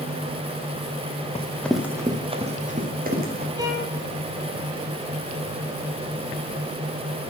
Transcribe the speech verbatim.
(no speech)